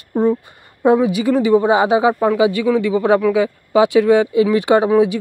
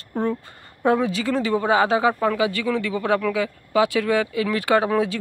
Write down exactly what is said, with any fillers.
আৰু আপোনালোকে যিকোনো দিব পাৰে, আধাৰ কাৰ্ড, পান কাৰ্ড যিকোনো দিব পাৰে আপোনালোকে, বাৰ্থ চাৰ্টিফিকেট, এডমিট কাৰ্ড আপোনালোকে